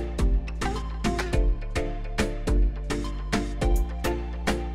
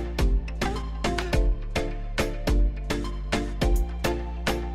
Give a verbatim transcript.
(no speech)